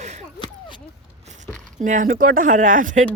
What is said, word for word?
मी అనుకోవటం ఆ ర్యాబిట్